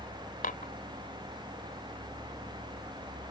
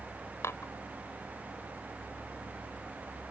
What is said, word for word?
(no speech)